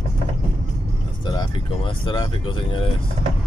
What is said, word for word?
Más tráfico, más tráfico, señores.